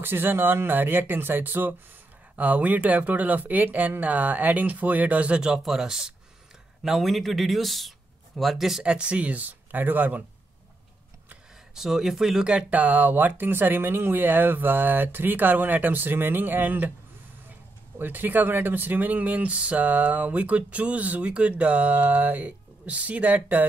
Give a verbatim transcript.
oxygen on uh, reactant side. So uh, we need to have total of eight, and uh, adding four here does the job for us. Now we need to deduce what this H C is, hydrocarbon. So if we look at uh, what things are remaining, we have uh, three carbon atoms remaining, and well, three carbon atoms remaining means uh, we could choose, we could uh, see that uh,